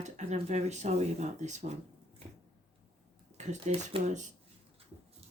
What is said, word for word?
and I'm very sorry about this one, because this was